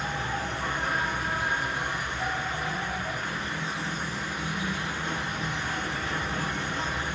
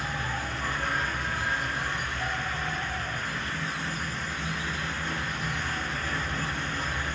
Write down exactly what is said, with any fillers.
(no speech)